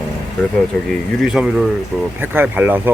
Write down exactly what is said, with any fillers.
어, 그래서 저기 유리 섬유를 그 페카에 발라서